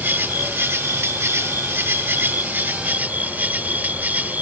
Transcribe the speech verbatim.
(no speech)